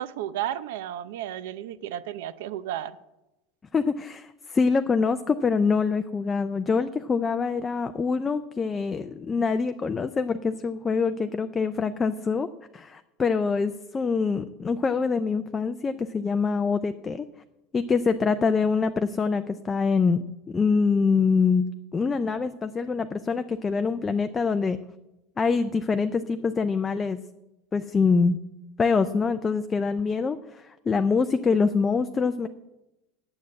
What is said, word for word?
jugar me daba miedo, yo ni siquiera tenía que jugar. Sí lo conozco, pero no lo he jugado. Yo el que jugaba era uno que nadie conoce porque es un juego que creo que fracasó, pero es un, un juego de mi infancia que se llama O D T y que se trata de una persona que está en mm, una nave espacial, de una persona que quedó en un planeta donde hay diferentes tipos de animales, pues sin feos, ¿no? Entonces que dan miedo. La música y los monstruos me